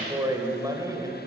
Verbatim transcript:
for a new money.